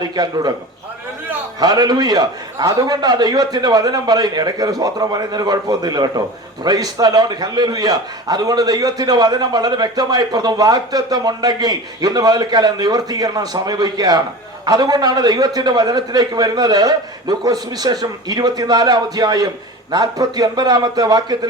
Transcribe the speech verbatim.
തുടങ്ങും. ഹല്ലേലൂയ. അതുകൊണ്ടാണ് ദൈവത്തിന്റെ വചനം പറയുന്നത്. ഇടയ്ക്കൊരു സ്വത്രം പറയുന്നതിന് കുഴപ്പമൊന്നുമില്ല കേട്ടോ. Praise the Lord. ഹല്ലേലൂയ. അതുകൊണ്ട് ദൈവത്തിന്റെ വചനം വളരെ വ്യക്തമായി പറഞ്ഞു. വാഗ്ദത്തം ഉണ്ടെങ്കിൽ ഇന്ന് പകൽക്കാലം നിവർത്തീകരണം സമീപിക്കുകയാണ്. അതുകൊണ്ടാണ് ദൈവത്തിന്റെ വചനത്തിലേക്ക് വരുന്നത്. ലൂക്കോസ് സുവിശേഷം ഇരുപത്തിനാലാം അധ്യായം നാൽപ്പത്തി ഒൻപതാമത്തെ വാക്യത്തിൽ